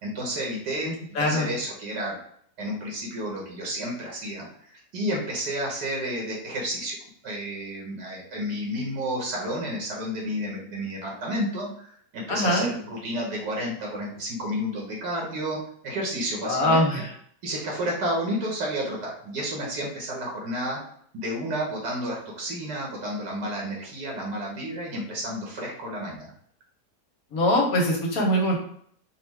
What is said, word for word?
Entonces evité hacer Claro. eso, que era en un principio lo que yo siempre hacía, y empecé a hacer, eh, de ejercicio. Eh, eh, en mi mismo salón, en el salón de mi de de mi departamento, empecé a hacer Ajá. rutinas de cuarenta, cuarenta y cinco minutos de cardio, ejercicio Guau. básicamente, y si es que afuera estaba bonito, salía a trotar. Y eso me hacía empezar la jornada de una, botando las toxinas, botando las malas energías, las malas vibras y empezando fresco la mañana. No, pues se escucha muy bon